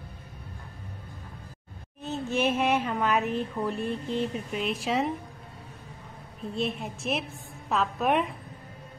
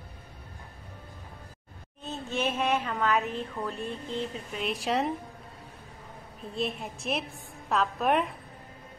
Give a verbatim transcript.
ये है हमारी होली की प्रिपरेशन। ये है चिप्स, पापड़